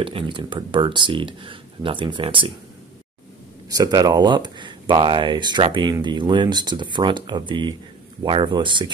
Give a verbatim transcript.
and you can put bird seed, nothing fancy. Set that all up by strapping the lens to the front of the wireless security